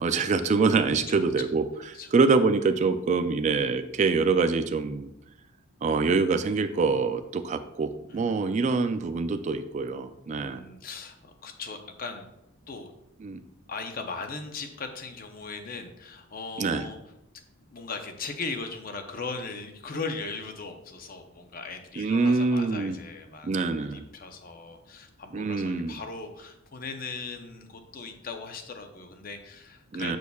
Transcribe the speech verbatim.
어 제가 등원을 안 시켜도 되고 그렇죠. 그러다 보니까 쪼끔 이렇게 여러 가지 좀 어 여유가 생길 것도 같고 뭐 이런 부분도 또 있고요. 네. 음. 어 그쵸. 약간 또 음. 아이가 많은 집 같은 경우에는 네. 어 특 뭔가 이렇게 책을 읽어준 거라 그럴 그럴 여유도 없어서 뭔가 애들이 일어나자마자 음. 이제 막 옷 네네. 입혀서 밥 먹으러 가서 이렇게 음. 바로 보내는 곳도 있다고 하시더라고요. 근데 네. 그래